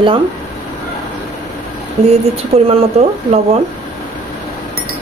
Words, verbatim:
দিলাম, দিয়ে দিচ্ছি পরিমাণ মতো লবণ।